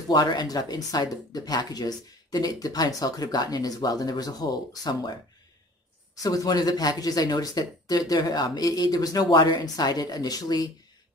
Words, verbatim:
water ended up inside the, the packages, then it, the pine sol could have gotten in as well. Then there was a hole somewhere. So with one of the packages, I noticed that there, there, um, it, it, there was no water inside it initially,